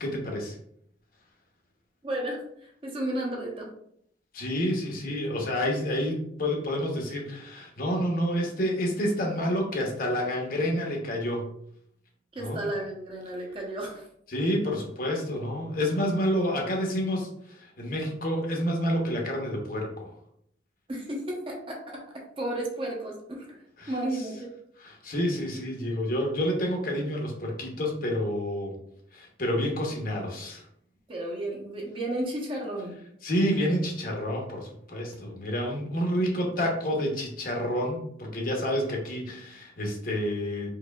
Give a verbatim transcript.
¿Qué te parece? Bueno, es un gran reto. Sí, sí, sí. O sea, ahí, ahí pode- podemos decir, no, no, no, este, este es tan malo que hasta la gangrena le cayó, Que hasta ¿no? la gangrena le cayó. Sí, por supuesto, ¿no? Es más malo, acá decimos en México, es más malo que la carne de puerco. Pobres puercos. Imagínate. Sí, sí, sí, digo, yo, yo le tengo cariño a los puerquitos, pero, pero bien cocinados. Pero bien, bien en chicharrón. Sí, viene chicharrón, por supuesto. Mira, un, un rico taco de chicharrón, porque ya sabes que aquí, este,